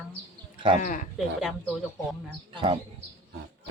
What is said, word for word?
ครับเด็กจำตัวเจ้าของนะครับ